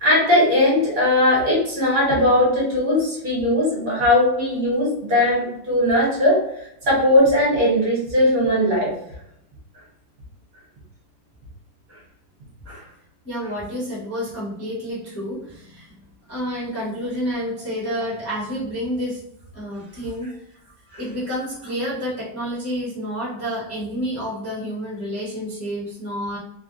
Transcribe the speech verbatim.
At the end, uh, it's not about the tools we use, but how we use them to nurture, supports, and enrich the human life. Yeah, what you said was completely true. Uh, in conclusion, I would say that as we bring this uh, thing, it becomes clear that technology is not the enemy of the human relationships, nor